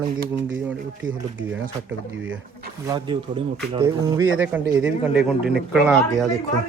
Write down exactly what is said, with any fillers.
ਗੁੰਗੀ ਗੁੰਗੀ ਮਾੜੀ ਉੱਠੀ ਉਹ ਲੱਗੀ ਹੋਈ ਹੈ ਨਾ, ਸੱਟ ਵੱਜੀ ਹੋਈ ਹੈ, ਲੱਗ ਗਈ ਥੋੜੀ ਮੋਟੀ। ਤੇ ਉਹ ਵੀ ਇਹਦੇ ਕੰਡੇ ਇਹਦੇ ਵੀ ਕੰਡੇ ਕੁੰਡੇ ਨਿਕਲਣ ਲੱਗ ਗਿਆ ਦੇਖੋ।